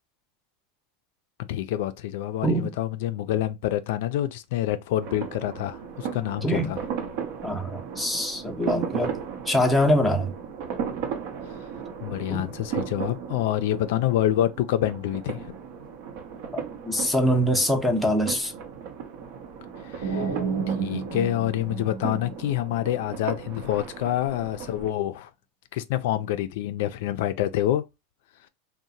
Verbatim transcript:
ठीक है, बहुत सही जवाब। और ये बताओ मुझे, मुगल एम्पर था ना जो जिसने रेड फोर्ट बिल्ड करा था, उसका नाम क्या था? जी। हाँ, सब नाम क्या? शाहजहां ने बनाया। बढ़िया आंसर, सही जवाब। और ये बताओ ना, वर्ल्ड वॉर टू कब एंड हुई थी? सन उन्नीस सौ पैंतालीस। ठीक है। और ये मुझे बताओ ना कि हमारे आज़ाद हिंद फौज का अ, सब वो किसने फॉर्म करी थी? इंडिया फ्रीडम फाइटर थे वो।